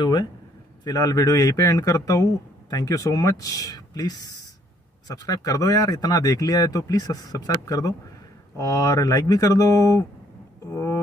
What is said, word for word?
हुए फिलहाल वीडियो यहीं पे एंड करता हूँ। Thank you so much. Please subscribe कर दो यार, इतना देख लिया है तो प्लीज़ सब्सक्राइब कर दो और लाइक भी कर दो।